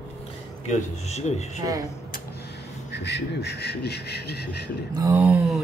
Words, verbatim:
깨우세요. 슈슈거리 슈슈. 슈슈리 슈슈리 슈슈리 슈슈리.